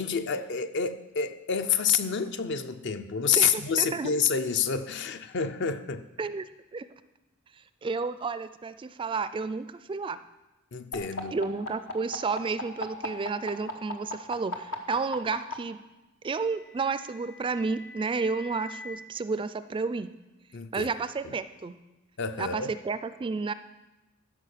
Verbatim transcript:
Gente, é, é, é, é fascinante ao mesmo tempo. Não sei se você pensa isso. Eu, olha, pra te falar, eu nunca fui lá. Entendo. Eu nunca fui só mesmo pelo que vê na televisão, como você falou. É um lugar que eu não é seguro pra mim, né? Eu não acho segurança pra eu ir. Mas eu já passei perto. Já passei perto, assim, na